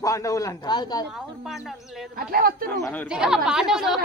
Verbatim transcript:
పాండవులు అంట. అట్లే వస్తున్నారు.